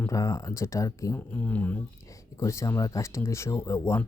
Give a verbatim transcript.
আমরা যেটা আর কি করেছি আমরা কাস্টিং রেশিও ওয়ান